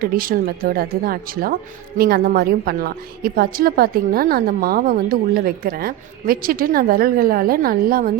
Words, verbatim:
Traditional method அதுதான் ஆக்சுவலாக. நீங்கள் அந்த மாதிரியும் பண்ணலாம். இப்போ ஆக்சுவலாக பார்த்தீங்கன்னா நான் அந்த மாவை வந்து உள்ளே வைக்கிறேன். வச்சுட்டு நான் விரல்களால் நல்லா வந்து